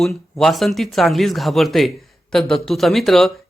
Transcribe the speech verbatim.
वासंती चांगलीच घाबरते तर दत्तूचा मित्र